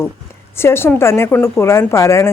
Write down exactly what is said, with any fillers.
ശേഷം തന്നെ കൊണ്ട് ഖുർആൻ പാരായണം